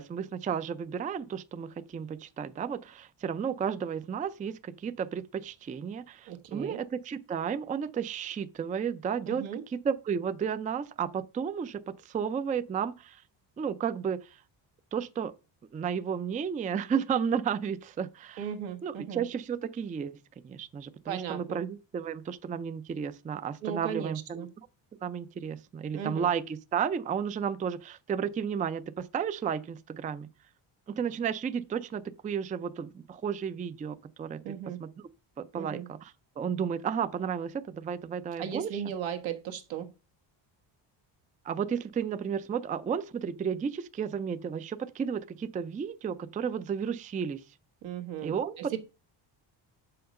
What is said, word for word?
Мы сначала же выбираем то, что мы хотим почитать, да, вот всё равно у каждого из нас есть какие-то предпочтения. Мы Окей. это читаем, он это считывает, да, делает Мгм. какие-то выводы о нас, а потом уже подсовывает нам, ну, как бы то, что, на его мнение, нам нравится. Мгм, Ну, и мгм. чаще всего так и есть, конечно же, потому что мы Понятно. пролистываем то, что нам не интересно, а Ну, останавливаемся на конечно. том, что нам интересно, или там Мгм. лайки ставим, а он уже нам тоже Ты обрати внимание, ты поставишь лайк в "Инстаграме", и ты начинаешь видеть точно такие же вот похожие видео, которые ты Мгм. посмо ну, по Мгм. полайкал. Он думает: "Ага, понравилось это, давай давай давай А если больше". не лайкать, то что? А вот если ты, например, смот а он, смотри, периодически, я заметила, еще подкидывает какие-то видео, которые вот завирусились. И Мгм. он То есть под и